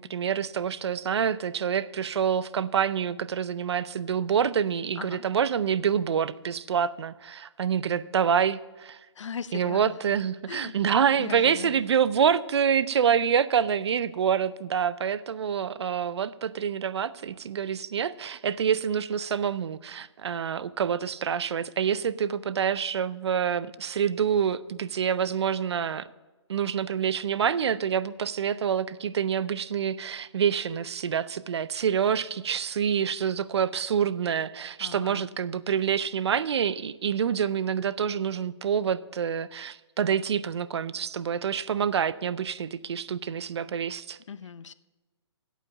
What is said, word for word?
Пример из того, что я знаю, это человек пришел в компанию, которая занимается билбордами, и Ага. говорит: "А можно мне билборд бесплатно?" Они говорят: "Давай". А, И серьезно? вот, э, да, и повесили Неожиданно. билборд э, человека на весь город, да. Поэтому, э, вот потренироваться, идти говорить "нет"- это если нужно самому, э, у кого-то спрашивать. А если ты попадаешь в среду, где, возможно, нужно привлечь внимание, то я бы посоветовала какие-то необычные вещи на себя цеплять: сережки, часы, что-то такое абсурдное, что Ага. может как бы привлечь внимание. И и людям иногда тоже нужен повод, э, подойти и познакомиться с тобой. Это очень помогает необычные такие штуки на себя повесить. Мгм.